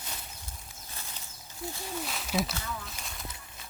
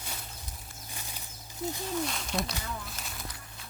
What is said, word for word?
พี่จิ้มเนี่ยเอาอ่ะ